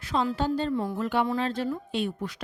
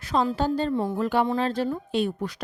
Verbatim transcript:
সন্তানদের মঙ্গল কামনার জন্য এই উপোসটা